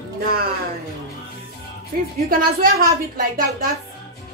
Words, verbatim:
Nine. Fifth, you can as well have it like that. That's